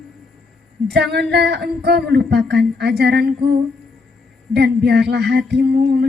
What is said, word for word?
Janganlah engkau melupakan ajaranku, dan biarlah hatimu